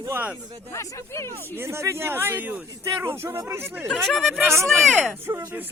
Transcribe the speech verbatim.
вас. Не нав'язують. Ти руку. До чого ви прийшли?